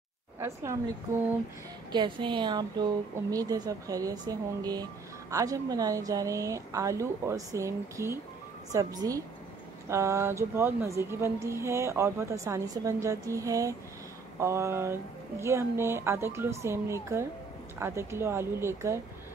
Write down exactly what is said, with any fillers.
अस्सलाम वालेकुम, कैसे हैं आप लोग। उम्मीद है सब खैरियत से होंगे। आज हम बनाने जा रहे हैं आलू और सेम की सब्ज़ी, जो बहुत मज़े की बनती है और बहुत आसानी से बन जाती है। और ये हमने आधा किलो सेम लेकर आधा किलो आलू लेकर